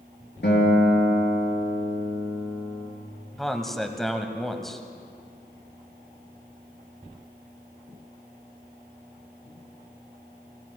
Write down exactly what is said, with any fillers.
Hans sat down at once.